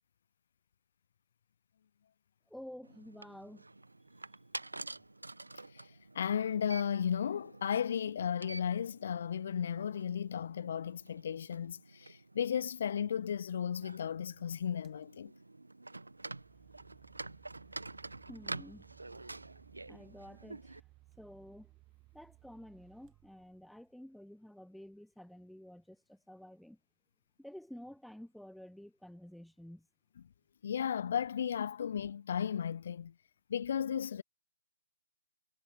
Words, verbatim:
Oh, wow. And uh, you know, I re- uh, realized uh, we would never really talked about expectations. We just fell into these roles without discussing them, I think. Hmm. I got it. So that's common, you know. And I think uh, you have a baby, suddenly you are just uh, surviving. There is no time for uh, deep conversations. Yeah, but we have to make time, I think, because this